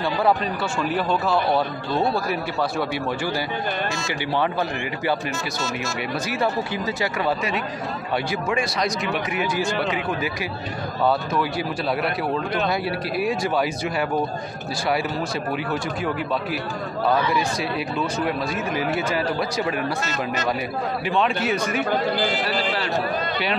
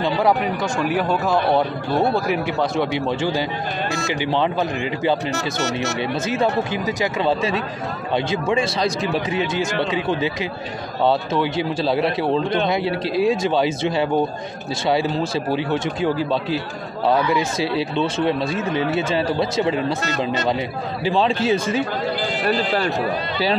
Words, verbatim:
Number आपने इनका सुन लिया होगा और दो बकरे इनके पास जो अभी मौजूद हैं, इनके डिमांड वाले रेट भी आपने इनके सुन लिए होंगे। मज़ीद आपको कीमतें चेक करवाते हैं जी। ये बड़े साइज़ की बकरी है जी। इस बकरी को देखें तो ये मुझे लग रहा है कि ओल्ड तो है, यानी कि एज वाइज जो है वो शायद मुँह से पूरी हो चुकी होगी। बाकी अगर इससे एक दो सूए मज़ीद ले लिए जाएँ तो बच्चे बड़े नस्ली बनने वाले। डिमांड की है इसकी पैंठ पैंठ